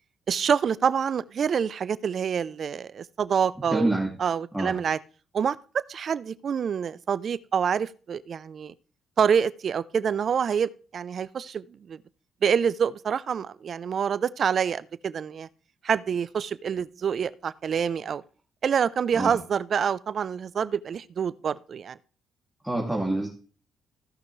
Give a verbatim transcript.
الشغل طبعًا غير الحاجات اللي هي ال الصداقة الكلام و العادي، آه، والكلام آه. العادي، وما أعتقدش حد يكون صديق أو عارف يعني طريقتي أو كده، إن هو هيب يعني هيخش ب ب بقِلّة ذوق بصراحة م يعني ما وردتش عليَّ قبل كده إن ي حد يخش بقِلّة ذوق يقطع كلامي أو إلا لو كان آه. بيهزر بقى، وطبعًا الهزار بيبقى ليه حدود برضه يعني. آه طبعًا لازم.